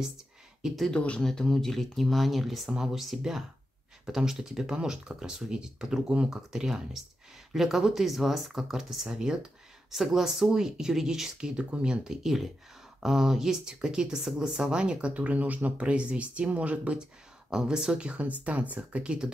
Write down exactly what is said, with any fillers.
И ты должен этому уделить внимание для самого себя, потому что тебе поможет как раз увидеть по-другому как-то реальность. Для кого-то из вас, как карта совет, согласуй юридические документы. Или э, есть какие-то согласования, которые нужно произвести, может быть, в высоких инстанциях, какие-то